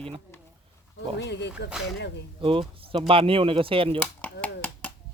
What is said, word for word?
นะบอกนี่ก็แซนแล้วสิเออบานนิ้วนี่ก็แซนอยู่